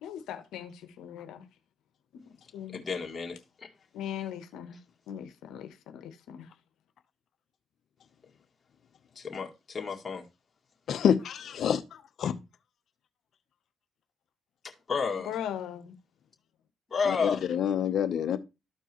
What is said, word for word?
Let me stop playing with you for real though. It's been a minute. Man, listen. Listen, listen, listen. Tell my, tell my phone. Bro. Bro. Bro. I got that. I got that.